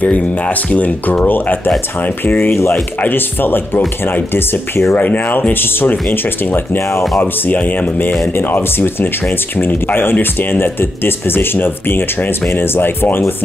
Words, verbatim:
very masculine girl at that time period. Like, I just felt like, bro, can I disappear right now? And it's just sort of interesting. Like, now, obviously, I am a man, and obviously within the trans community, I understand that the, this position of being a trans man is like falling within